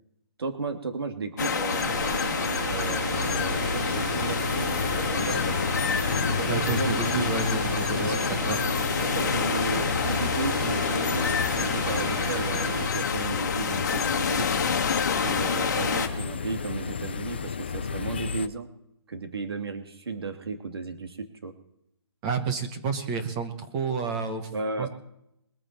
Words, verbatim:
Tocma, tocmasz diku. Ja to jest dużo, jak to jest taka. Comme les États-Unis, parce que ça serait moins dépaysant que des pays d'Amérique du Sud, d'Afrique ou d'Asie du Sud, tu vois. Ah, parce que tu penses qu'il ressemble trop à... au... Ouais, ouais.